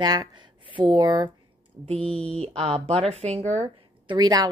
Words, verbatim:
that for the uh, Butterfinger, three dollars.